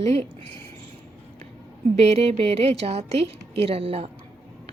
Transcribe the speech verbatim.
ಅಲ್ಲಿ ಬೇರೆ ಬೇರೆ ಜಾತಿ ಇರಲ್ಲ.